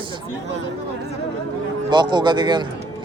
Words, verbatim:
boquvga degan